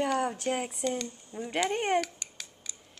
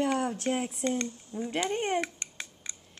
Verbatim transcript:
Good job, Jackson. Move that head.